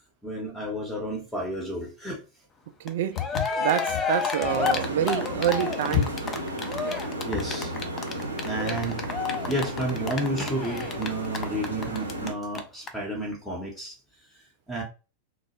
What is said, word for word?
when I was around five years old. Okay, that's that's a very early time. Yes, and yes, my mom used to read, uh, read me the uh, Spider-Man comics, and